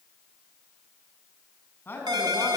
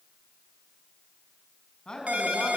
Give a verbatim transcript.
Hi, everyone.